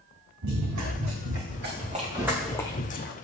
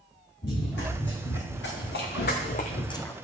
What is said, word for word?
(no speech)